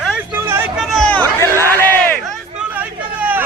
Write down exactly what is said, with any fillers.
వైష్ణవుల ఐక్యత